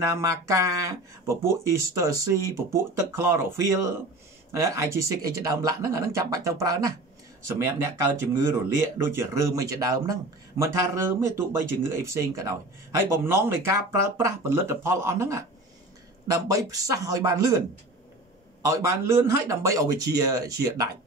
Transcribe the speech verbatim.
Namaka, bộ Easter C, bộ tức chlorophyll, I G six H đầm lạ nó chạm bạch trong prao nè, sớm em nè cao chừng ngư rồi liệt đôi chỉ rơ mấy chỉ đầm nè, mình tha rơ mấy tụ bay chừng ngư ép sinh cả đời, hay bầm nón này cá prao prao bật lật được Paul on nè, đầm bay sa hỏi bàn lươn, hỏi bàn lươn hay đầm bay ở về chia chia đại,